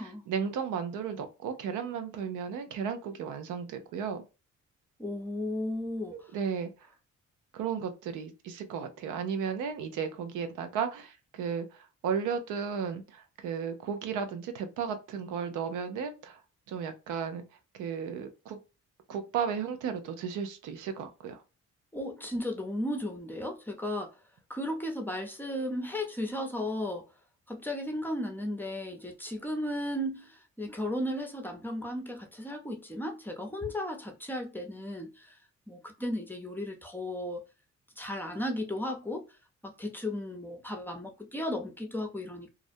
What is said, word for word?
냉동 만두를 넣고 계란만 풀면은 계란국이 완성되고요. 오. 네. 그런 것들이 있을 것 같아요. 아니면은 이제 거기에다가 그 얼려둔 그 고기라든지 대파 같은 걸 넣으면은 좀 약간 그 국 국밥의 형태로도 드실 수도 있을 것 같고요. 어 진짜 너무 좋은데요? 제가 그렇게 해서 말씀해 주셔서 갑자기 생각났는데 이제 지금은 이제 결혼을 해서 남편과 함께 같이 살고 있지만 제가 혼자 자취할 때는 뭐 그때는 이제 요리를 더 잘 안 하기도 하고 막 대충 뭐 밥 안 먹고 뛰어넘기도 하고 이러니